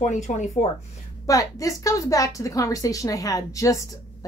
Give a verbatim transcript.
twenty twenty-four. But this comes back to the conversation I had just